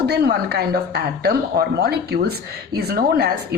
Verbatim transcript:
than one kind of atom or molecules is known as